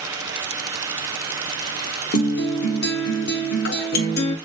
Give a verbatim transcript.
(no speech)